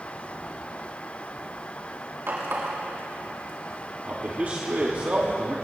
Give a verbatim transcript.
Of the history itself,